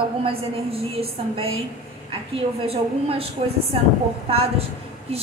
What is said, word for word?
algumas energias também. Aqui eu vejo algumas coisas sendo cortadas